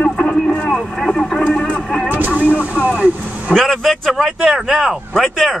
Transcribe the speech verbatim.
We got a victim right there, now, right there.